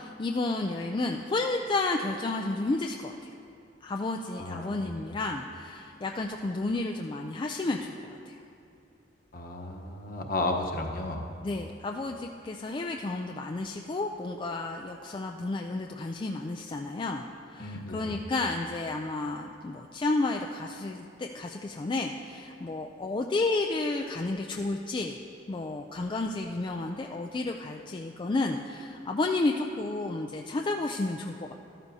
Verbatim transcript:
이번 여행은 혼자 결정하시면 좀 힘드실 것 같아요. 아버지, 아. 아버님이랑 약간 조금 논의를 좀 많이 하시면 좋을 것 같아요. 아, 아 아버지랑요? 네, 아버지께서 해외 경험도 많으시고 뭔가 역사나 문화 이런 데도 관심이 많으시잖아요. 음, 그러니까 이제 아마 뭐 치앙마이를 가실 때, 가시기 전에 뭐 어디를 가는 게 좋을지, 뭐 관광지 유명한데 어디를 갈지 이거는 아버님이 조금 이제 찾아보시면 좋을 것